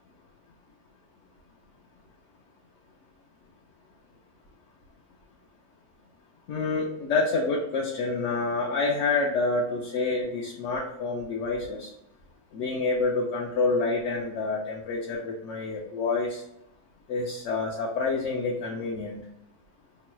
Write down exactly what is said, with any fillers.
Hmm, that's a good question. Uh, I had uh, to say the smart home devices, being able to control light and uh, temperature with my voice is uh, surprisingly convenient.